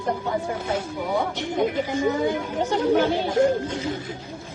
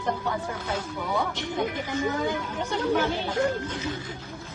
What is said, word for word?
Surprise po. Thank you, Kanoy.